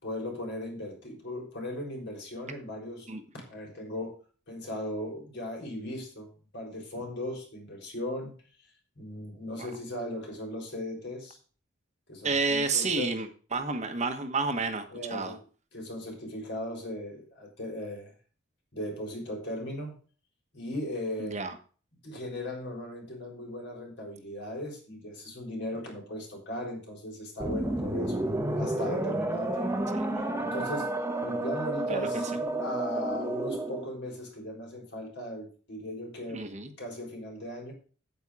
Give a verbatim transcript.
poderlo poner a invertir, ponerlo en inversión en varios, a ver, tengo pensado ya y visto un par de fondos de inversión. No sé si sabes lo que son los C D Ts, que son Eh, certificados, sí, más o, me- más, más o menos he escuchado. que son certificados eh, a te- eh, de depósito a término y eh, Ya, generan normalmente unas muy buenas rentabilidades y ese es un dinero que no puedes tocar, entonces está bueno tener eso hasta determinado tiempo. sí, Entonces, mi plan ahorita claro que sí. es a unos pocos meses que ya me hacen falta, diría yo que Ujú. casi a final de año,